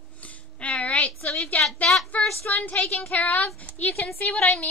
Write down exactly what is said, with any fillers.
Alright, so we've got that first one taken care of. You can see what I mean.